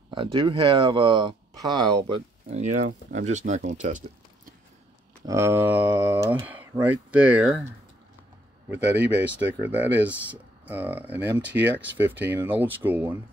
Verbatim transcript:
I do have a pile, but you know, I'm just not going to test it. Uh, right there with that eBay sticker, that is uh, an M T X fifteen, an old school one.